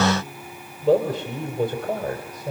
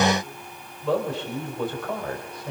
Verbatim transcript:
Bubble Shoe was a card.